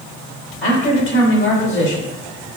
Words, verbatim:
After determining our position,